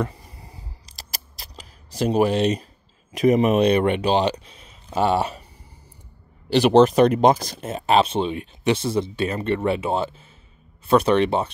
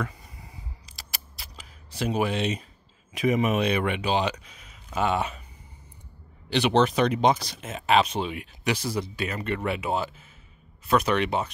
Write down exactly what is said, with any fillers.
single A, two M O A red dot. Uh, is it worth thirty bucks? Yeah, absolutely. This is a damn good red dot for thirty bucks.